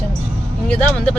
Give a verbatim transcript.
இங்கே தான் வந்து